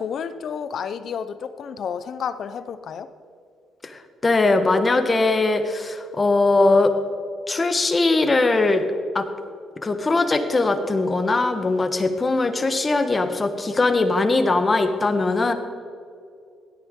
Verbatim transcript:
거울 쪽 아이디어도 조금 더 생각을 해볼까요? 네, 만약에 어, 출시를 앞, 그 프로젝트 같은 거나 뭔가 제품을 출시하기 앞서 기간이 많이 남아 있다면은